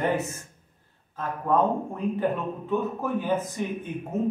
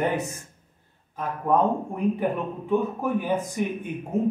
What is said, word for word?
dez, a qual o interlocutor conhece e cumpre